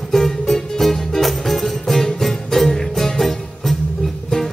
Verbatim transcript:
(no speech)